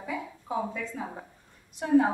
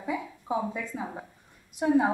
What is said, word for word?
a complex number. So now